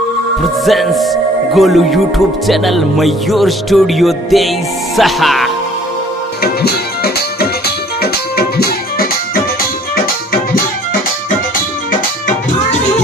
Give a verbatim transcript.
presents Golu YouTube channel मयूर studio दे सहा।